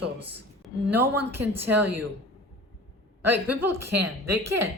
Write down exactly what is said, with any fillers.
No one can tell you. Like, people can. They can.